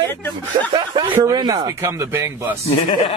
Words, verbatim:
Corinna. Become the bang bus.